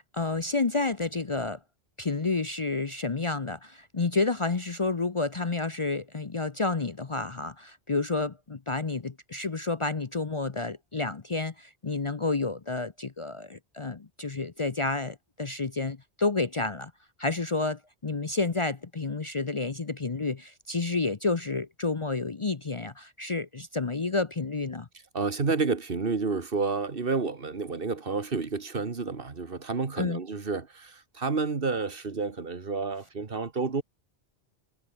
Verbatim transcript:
呃，现在的这个频率是什么样的？你觉得好像是说，如果他们要是呃要叫你的话，哈，比如说嗯把你的，是不是说把你周末的两天你能够有的这个，呃，就是在家的时间都给占了？还是说你们现在的平时的联系的频率，其实也就是周末有一天呀？是是怎么一个频率呢？呃，现在这个频率就是说，因为我们那我那个朋友是有一个圈子的嘛，就是说他们可能嗯就是他们的时间可能是说平常周中